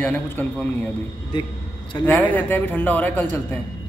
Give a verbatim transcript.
जाना कुछ कंफर्म नहीं है अभी, देख चल रहने देते हैं, अभी ठंडा हो रहा है, कल चलते हैं।